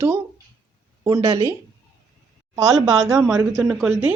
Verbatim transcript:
కలుపుతూ ఉండాలి. పాలు బాగా మరుగుతున్న కొలది